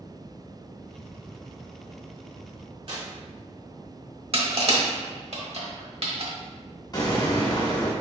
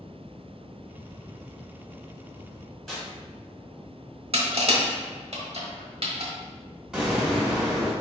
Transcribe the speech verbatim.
(no speech)